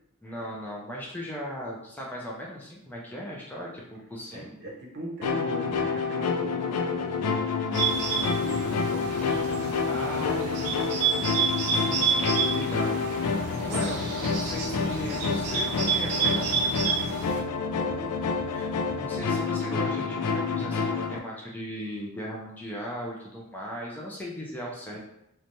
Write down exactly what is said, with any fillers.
Não, não. Mas tu já tu sabe mais ou menos assim como é que é a história, tipo, por cima? É, é tipo um tremor, né? É tremor. Ah, tô ligado. Olha, não sei se você também reconhece filmes, né? Não sei se você gosta de filmes assim com a temática de guerra mundial e tudo mais. Eu não sei dizer ao certo.